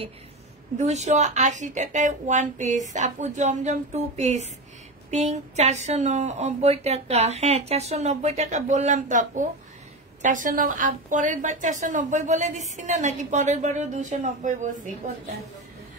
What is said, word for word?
দুইশো আশি টাকায় ওয়ান পিস। আপু জমজম টু পিস পিঙ্ক চারশো নব্বই টাকা। হ্যাঁ চারশো নব্বই টাকা বললাম তো আপু, চারশো পরের বার চারশো নব্বই বলে দিচ্ছি না নাকি পরের বারও দুশো নব্বই বলছি কোনটা?